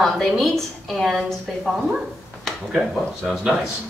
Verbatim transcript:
Um, they meet and they fall in love. Okay, well, sounds nice.